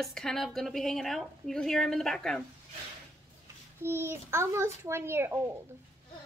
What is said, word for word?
Just kind of gonna be hanging out. You'll hear him in the background. He's almost one year old.